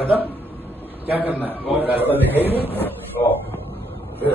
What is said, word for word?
मतलब क्या करना है, रास्ता दिखाइए।